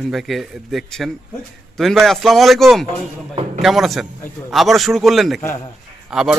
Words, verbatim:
তুহিন ভাইকে দেখছেন। তুহিন ভাই আসসালামু আলাইকুম, কেমন আছেন? আবার শুরু করলেন নাকি? আবার